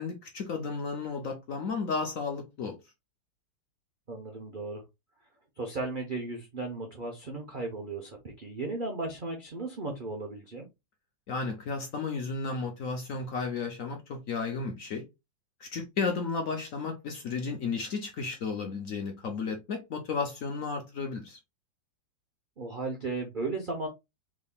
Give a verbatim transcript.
Kendi küçük adımlarına odaklanman daha sağlıklı olur. Sanırım doğru. Sosyal medya yüzünden motivasyonum kayboluyorsa peki yeniden başlamak için nasıl motive olabileceğim? Yani kıyaslama yüzünden motivasyon kaybı yaşamak çok yaygın bir şey. Küçük bir adımla başlamak ve sürecin inişli çıkışlı olabileceğini kabul etmek motivasyonunu artırabilir. O halde böyle zamanlarda